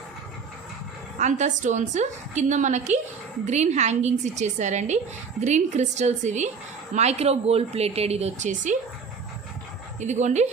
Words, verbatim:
అంతా స్టోన్స్. కింద మనకి గ్రీన్ హ్యాంగింగ్స్ ఇచ్చేసారండి, గ్రీన్ క్రిస్టల్స్. ఇవి మైక్రో గోల్డ్ ప్లేటెడ్. ఇది వచ్చేసి ఇదిగోండి